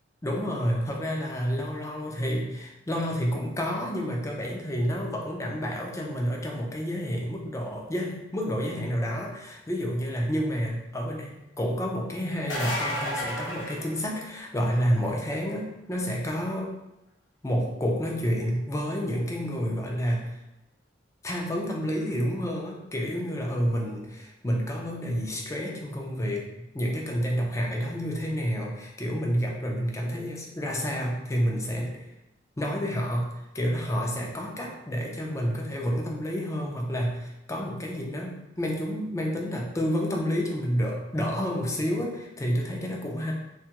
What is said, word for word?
Đúng rồi, thật ra là lâu lâu thì lâu lâu thì cũng có, nhưng mà cơ bản thì nó vẫn đảm bảo cho mình ở trong một cái giới hạn mức độ giới mức độ giới hạn nào đó. Ví dụ như là nhưng mà ở bên đây cũng có một cái hay là công ty sẽ có một cái chính sách, gọi là, mỗi tháng á, nó sẽ có một cuộc nói chuyện với những cái người, gọi là, tham vấn tâm lý thì đúng hơn á. Kiểu giống như là, ừ, mình mình có vấn đề gì stress trong công việc, những cái content độc hại đó như thế nào, kiểu, mình gặp rồi mình cảm thấy ra sao thì mình sẽ nói với họ, kiểu, họ sẽ có cách để cho mình có thể vững tâm lý hơn, hoặc là có một cái gì đó mang chúng mang tính là tư vấn tâm lý cho mình đỡ đỡ hơn một xíu á, thì tôi thấy cái đó cũng hay.